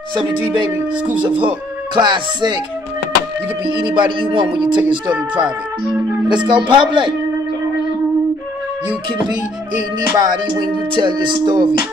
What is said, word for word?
seventy-three baby, exclusive hook, classic. You can be anybody you want when you tell your story private. Let's go public. You can be anybody when you tell your story.